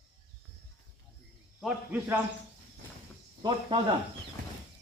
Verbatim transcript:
કોટ વિશ્રામ, કોટ સાવધાન.